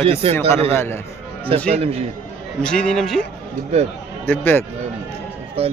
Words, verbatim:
هادي ستين نقرب على مجيد مجيد مجيد هنا مجيد دباب دباب